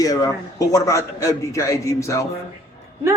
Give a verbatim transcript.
era. But what about um, D J A D himself? No,